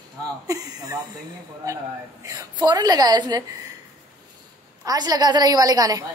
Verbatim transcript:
हाँ, अब देंगे, फौरन लगाया फौरन लगाया इसने। आज लगा था ये वाले गाने।